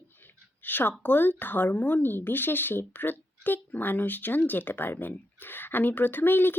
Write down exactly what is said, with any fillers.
সকল ধর্ম নির্বিশেষে প্রত্যেক মানুষজন যেতে পারবেন। আমি প্রথমেই লিখে